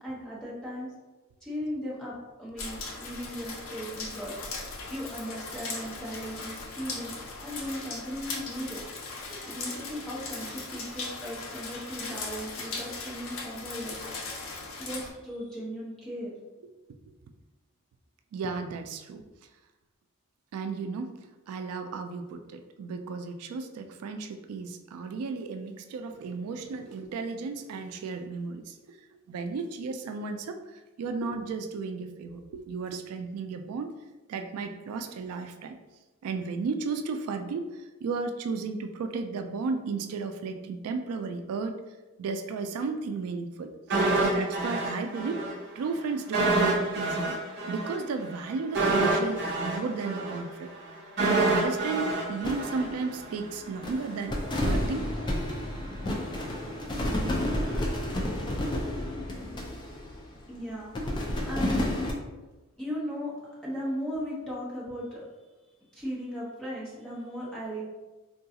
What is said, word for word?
and other times cheering them up means giving them space because you understand and courage is feeling and when company is needed. Beautiful how friendship teaches us emotional balance without seeming avoidance, just through genuine care. Yeah, that's true. And you know, I love how you put it because it shows that friendship is uh, really a mixture of emotional intelligence and shared memories. When you cheer someone up, you are not just doing a favor, you are strengthening a bond that might last a lifetime. And when you choose to forgive, you are choosing to protect the bond instead of letting temporary hurt destroy something meaningful. That's why I believe true friends don't need exist because the value the connection more than the conflict. And understanding even sometimes takes longer than hurting. Yeah, and you know, the more we talk about cheering up friends, the more I